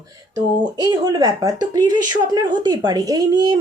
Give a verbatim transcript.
তো এই হলো ব্যাপার। তো ক্লিভেজ শো আপনার হতেই পারে, এই নিয়ে